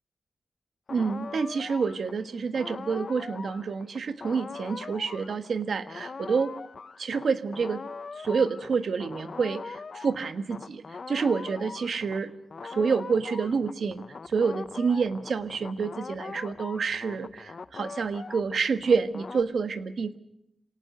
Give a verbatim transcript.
嗯，但其实我觉得其实在整个的过程当中，其实从以前求学到现在，我都其实会从这个所有的挫折里面会复盘自己。就是我觉得其实所有过去的路径，所有的经验教训，对自己来说都是好像一个试卷，你做错了什么地